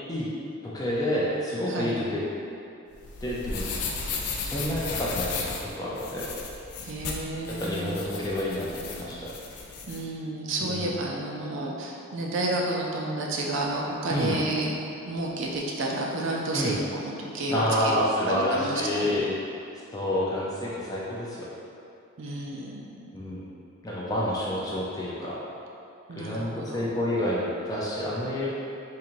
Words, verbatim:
いい時計ですごくいい時計で、でもそんなに高くないのが結構あるので、えやっぱり日本の時計はいいなって言ってました。うん、そういえばあの、ね、大学の友達がおうん。金儲けできたらグランドセイうん。コーの時計をつけるああ、素とか言って晴らましたね。しい。そう、グランドセイコー最高ですよ。うん、うん。なんか和の象徴っていうか、グランドなるほど。セイコー以外に私、あんまり